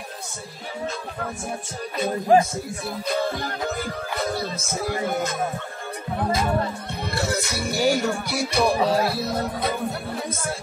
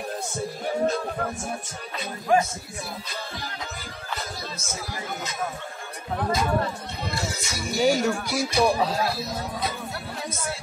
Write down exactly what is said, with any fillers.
Nem do quinto.